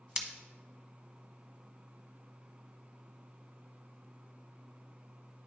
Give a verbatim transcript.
(no speech)